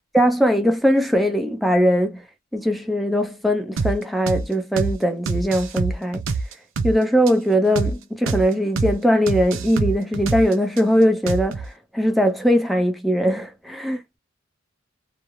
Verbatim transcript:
加算一个分水岭，把人就是都分分开，就是分等级这样分开。有的时候我觉得这可能是一件锻炼人毅力的事情，但有的时候又觉得他是在摧残一批人。